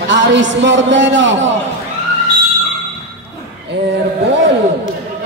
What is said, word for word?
Aris Morteno. Airball.